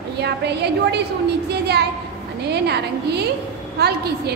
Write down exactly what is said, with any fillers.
અહીંયા આપણે અહીંયા જોડીશું, નીચે જાય અને નારંગી હલકી છે